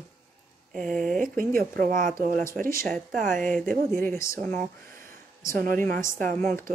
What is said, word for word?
e quindi ho provato la sua ricetta e devo dire che sono, sono rimasta molto